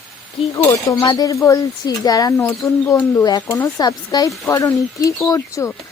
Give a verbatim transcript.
কি গো তোমাদের বলছি, যারা নতুন বন্ধু এখনো সাবস্ক্রাইব করনি কি করছো?